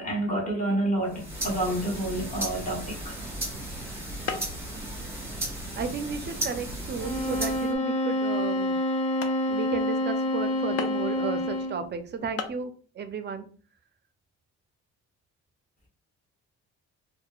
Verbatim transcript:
and got to learn a lot about the whole uh, topic. I think we should connect soon so that you know we could um, we can discuss for furthermore uh, such topics. So thank you everyone.